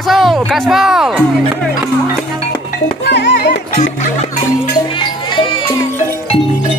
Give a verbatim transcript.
Masuk, gaspol.